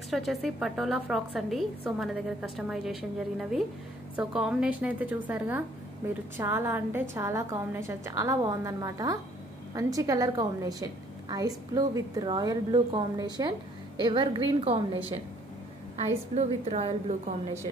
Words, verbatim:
Next వచ్చేసి patola frocks అండి. So మన దగ్గర కస్టమైజేషన్ జరిగినవి. సో కాంబినేషన్ అయితే చూసారుగా మీరు, చాలా అంటే చాలా కాంబినేషన్ చాలా బాగుందన్నమాట. మంచి colour combination, ice blue with royal blue combination, ever green combination, ice blue with royal blue combination.